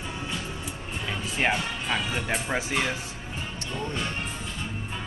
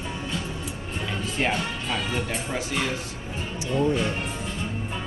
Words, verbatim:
And you see how, how good that press is? Oh, yeah.